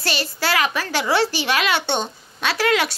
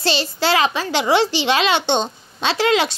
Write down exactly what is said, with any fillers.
तसेच तर आपण दररोज दिवा लावतो, मात्र लक्ष्मी